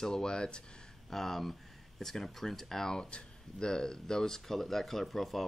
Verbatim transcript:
silhouette. Um, it's going to print out the those color that color profile